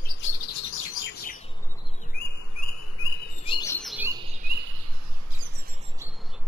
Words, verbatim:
(no speech)